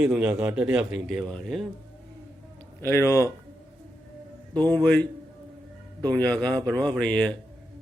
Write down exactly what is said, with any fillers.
သုံးညာကတတိယပရင်တည်ပါတယ်အဲဒီတော့သုံးဘိတ်သုံးညာကပထမပရင်ရဲ့